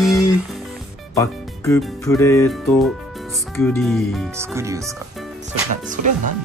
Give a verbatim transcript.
バックプレートスクリーン。スクリューですか。それな、それは何？